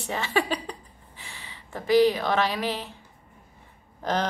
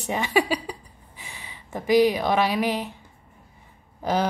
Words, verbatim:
ya. Tapi orang ini uh,